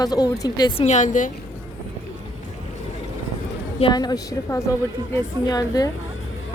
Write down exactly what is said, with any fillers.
fazla overthink resim geldi. Yani aşırı fazla overthink resim geldi.